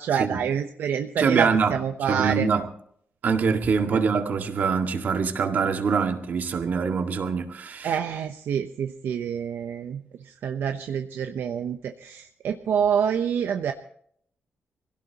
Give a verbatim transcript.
Cioè Sì, dai, un'esperienza c'è lì la dobbiamo andare, possiamo ci dobbiamo fare. andare. Anche perché un po' di alcol ci fa, ci fa riscaldare sicuramente, visto che ne avremo bisogno. Eh sì, sì, sì, eh, riscaldarci leggermente. E poi, vabbè,